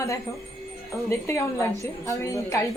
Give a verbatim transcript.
দেখো দেখতে কেমন লাগছে। আমি কারি